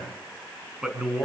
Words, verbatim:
but New